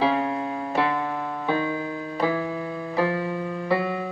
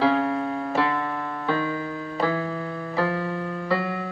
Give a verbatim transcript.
(no speech)